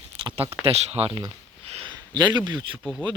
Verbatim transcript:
А так теж гарно. Я люблю цю погоду.